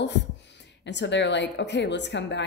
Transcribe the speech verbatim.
And so they're like, okay, let's come back